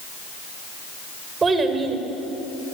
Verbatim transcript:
Hola, mire.